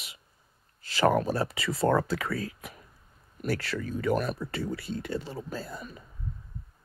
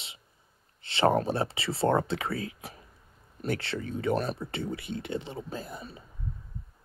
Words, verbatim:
Sean went up too far up the creek. Make sure you don't ever do what he did, little man.